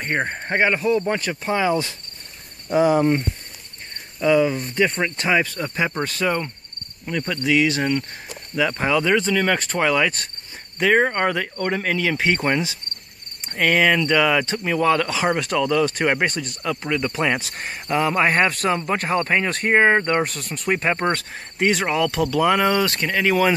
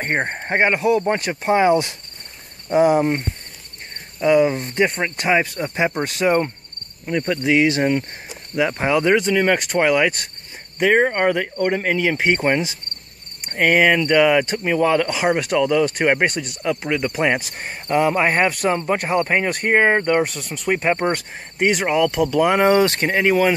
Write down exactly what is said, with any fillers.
here. I got a whole bunch of piles um, of different types of peppers. So let me put these in that pile. There's the New Mexico Twilights. There are the Odom Indian Pequins. And uh, it took me a while to harvest all those too. I basically just uprooted the plants. Um, I have some bunch of jalapenos here. There's some sweet peppers. These are all poblanos. Can anyone